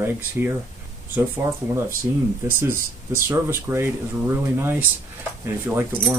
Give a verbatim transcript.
eggs here. So far, from what I've seen, this is this service grade is really nice, and if you like the warm